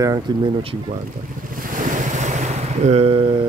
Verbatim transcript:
anche in meno cinquanta. Eh,